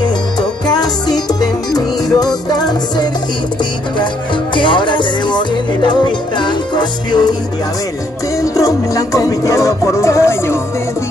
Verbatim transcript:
Casi te miro tan cerquitica. Ahora tenemos en la pista a Tiu y Abel. Están compitiendo por un sueño.